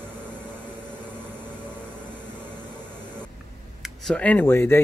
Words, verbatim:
So anyway, they